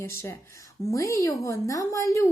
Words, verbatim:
Ми його намалюємо.